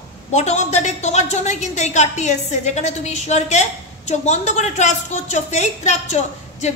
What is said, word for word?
bottom of the deck তোমার জন্যই কিন্তু এই কার্ডটি এসছে, যেখানে তুমি ঈশ্বরকে চোখ বন্ধ করে ট্রাস্ট করছো, ফেইথ রাখছো যে